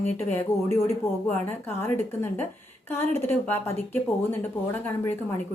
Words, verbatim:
ഇങ്ങോട്ട് വേഗം ഓടി ഓടി പോകുവാണ്. കാർ എടുക്കുന്നുണ്ട്. കാർ എടുത്തിട്ട് പതുക്കെ പോകുന്നുണ്ട്. പോകണം കാണുമ്പോഴേക്കും മണിക്കൂർ